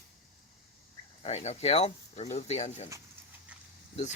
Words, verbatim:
All right, now Cal, remove the engine.